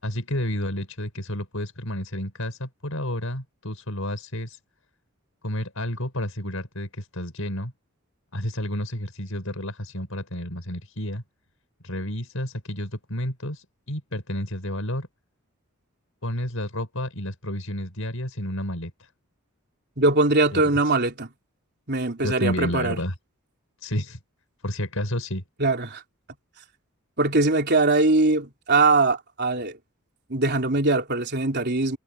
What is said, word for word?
Así que debido al hecho de que solo puedes permanecer en casa por ahora, tú solo haces comer algo para asegurarte de que estás lleno, haces algunos ejercicios de relajación para tener más energía, revisas aquellos documentos y pertenencias de valor, pones la ropa y las provisiones diarias en una maleta. Yo pondría todo en una Entonces, maleta. Me yo empezaría a también, la preparar. verdad. Sí, por si acaso sí. Claro. Porque si me quedara ahí ah, ah, dejándome llevar por el sedentarismo